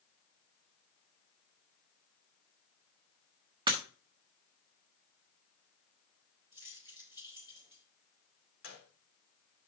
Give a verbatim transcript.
(no speech)